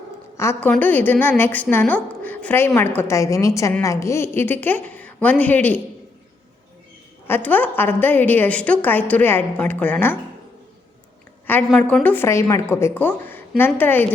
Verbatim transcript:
ಹಾಕ್ಕೊಂಡು ಇದನ್ನು ನೆಕ್ಸ್ಟ್ ನಾನು ಫ್ರೈ ಮಾಡ್ಕೊತಾ ಇದ್ದೀನಿ ಚೆನ್ನಾಗಿ. ಇದಕ್ಕೆ ಒಂದು ಹಿಡಿ ಅಥವಾ ಅರ್ಧ ಹಿಡಿಯಷ್ಟು ಕಾಯಿ ತುರಿ ಆ್ಯಡ್ ಮಾಡ್ಕೊಳ್ಳೋಣ. ಆ್ಯಡ್ ಮಾಡಿಕೊಂಡು ಫ್ರೈ ಮಾಡ್ಕೋಬೇಕು. ನಂತರ ಇದು